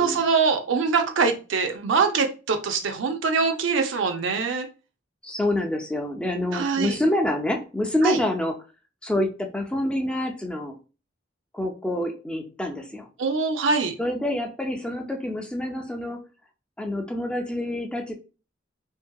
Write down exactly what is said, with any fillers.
と、その音楽界ってマーケットとしてほんとに大きいですもんね。そうなんですよ。で、あの、はい。娘がね、娘はい。があの、そういったパフォーミングアーツの高校に行ったんですよ。おお、はい。それでやっぱりその時娘のその、あの、友達たち